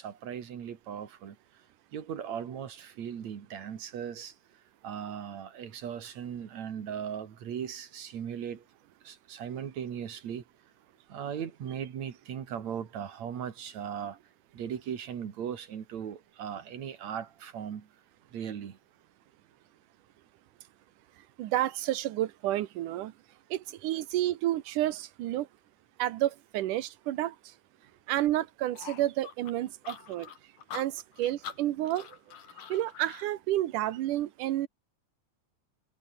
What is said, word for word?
surprisingly powerful. You could almost feel the dancers' uh, exhaustion and uh, grace simulate s- simultaneously. Uh, it made me think about uh, how much uh, dedication goes into uh, any art form, really. That's such a good point, you know. It's easy to just look at the finished product and not consider the immense effort and skill involved. You know, I have been dabbling in